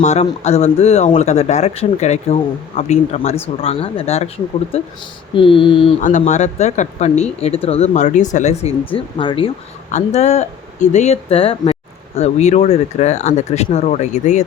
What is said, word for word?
மரம் அது வந்து அவங்களுக்கு அந்த டைரக்ஷன் கிடைக்கும் அப்படின்ற மாதிரி சொல்கிறாங்க. அந்த டைரக்ஷன் கொடுத்து அந்த மரத்தை கட் பண்ணி எடுத்துகிட்டு வந்து மறுபடியும் சிலை செஞ்சு மறுபடியும் அந்த இதயத்தை, அந்த உயிரோடு இருக்கிற அந்த கிருஷ்ணரோட இதயத்தை